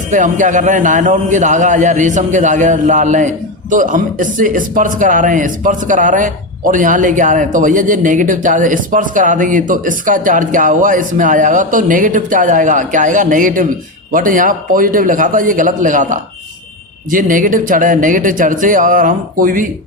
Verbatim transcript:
पे हम क्या कर रहे हैं, नायलॉन के धागा या रेशम के धागे डाल रहे हैं, तो हम इससे स्पर्श करा रहे हैं स्पर्श करा रहे हैं और यहाँ लेके आ रहे हैं। तो भैया ये नेगेटिव चार्ज है, स्पर्श करा देंगे तो इसका चार्ज क्या होगा, इसमें आ जाएगा, तो नेगेटिव चार्ज आएगा। क्या आएगा, नेगेटिव। बट यहाँ पॉजिटिव लिखा था, ये गलत लिखा था, ये नेगेटिव चार्ज है। नेगेटिव चार्ज से अगर हम कोई भी